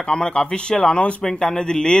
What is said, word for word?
మనకు official announcement అనేది లేదు.